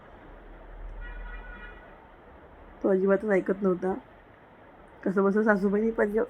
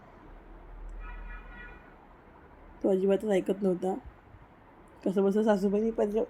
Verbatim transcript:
तो अजिबातच ऐकत नव्हता. कसं बसं सासूबाईंनी पंजा